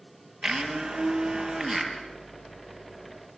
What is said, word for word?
(no speech)